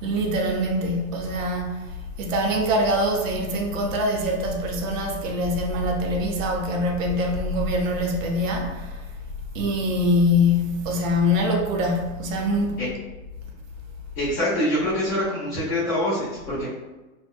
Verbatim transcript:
literalmente. O sea, estaban encargados de irse en contra de ciertas personas que le hacían mal a Televisa o que de repente algún gobierno les pedía. Y, o sea, una locura. O sea, muy... Exacto, y yo creo que eso era como un secreto a voces, porque